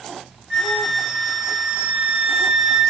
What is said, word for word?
(no speech)